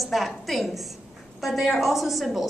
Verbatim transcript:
that, things, but they are also symbols.